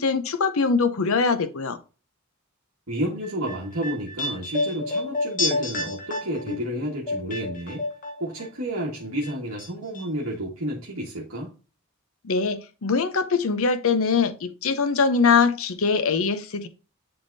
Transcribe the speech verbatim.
등 추가 비용도 고려해야 되고요. 위험 요소가 많다 보니까 실제로 창업 준비할 때는 어떻게 대비를 해야 될지 모르겠네. 꼭 체크해야 할 준비 사항이나 성공 확률을 높이는 팁이 있을까? 네, 무인 카페 준비할 때는 입지 선정이나 기계 에이에스